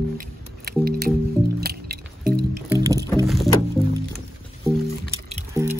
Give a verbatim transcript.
(no speech)